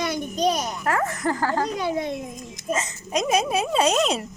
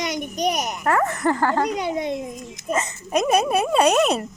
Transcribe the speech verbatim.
Ayun, ayun, ayun, ayun.